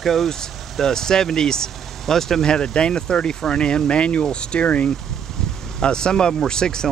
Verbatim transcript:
Goes the seventies, most of them had a Dana thirty front end, manual steering. Uh, some of them were six cylinder.